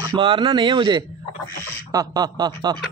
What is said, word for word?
मारना नहीं है मुझे। हा हा हा हा।